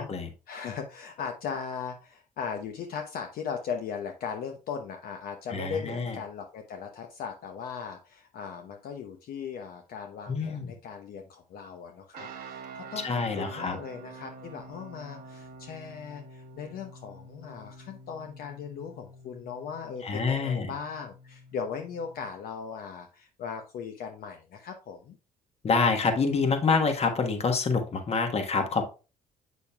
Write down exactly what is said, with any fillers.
เลย อาจจะ อ่า อยู่ที่ทักษะที่เราจะเรียนแหละ การเริ่มต้นน่ะ อ่า อาจจะไม่ได้เหมือนกันา หรอกในแต่ละทักษะ แต่ว่า อ่า มันก็อยู่ที่ อ่า การวาองแผนในืม การเรียนของเราอะเนาะครับ ก็ต้อใงช่ขอบคแุณมล้วครัากบ เลยนะครับที่แบบ เออ มาแชร์ในเรื่องของ อ่า ขั้นตอนการเรียนรู้ของคุณเนาะว่า เออ เป็นยังไงบอา ้าง เดี๋ยวไว้มีโอกาสเรา อ่า มาคุยกันใหม่นะครับผม ได้ครับ ยินดีมาก ๆ เลยครับ วันนี้ก็สนุกมาก ๆ เลยครับ ขอบ